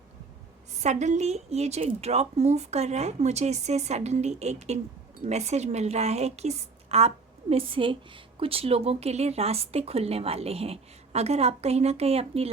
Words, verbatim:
Suddenly ये जो एक ड्रॉप मूव कर रहा है, मुझे इससे सडनली एक मैसेज मिल रहा है कि आप में से कुछ लोगों के लिए रास्ते खुलने वाले हैं। अगर आप कहीं ना कहीं अपनी